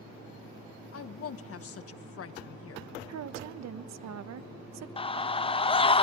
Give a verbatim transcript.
I won't have such a fright in here. Her attendants, however, said...